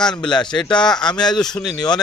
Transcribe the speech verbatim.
গান বিলাস এটা আমি আজও শুনিনি।